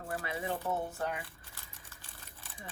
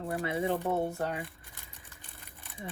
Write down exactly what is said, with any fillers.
where my little bowls are. Ugh.